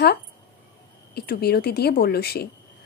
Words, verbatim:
একটু বিরতি দিয়ে বলল সে।